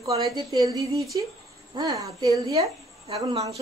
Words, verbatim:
কড়াইতে তেল দিয়ে দিয়েছি। হ্যাঁ, তেল দিয়ে এখন মাংস